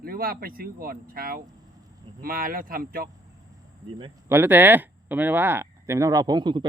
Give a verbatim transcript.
หรือว่าไปซื้อก่อนเช้ามาแล้วทำจ็อกดีไหมก็แล้วแต่ก็ไม่ได้ว่าแต่ไม่ต้องรอผมคุณคุณไป